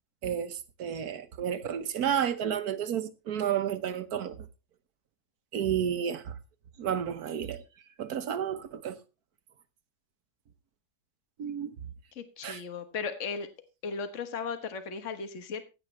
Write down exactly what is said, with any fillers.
este, con aire acondicionado y tal, entonces no vamos a ir tan incómodos. Y ajá, vamos a ir otro sábado, creo que. Qué chivo. Pero el, el otro sábado te referís al diecisiete.